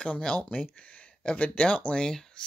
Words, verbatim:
come help me. Evidently,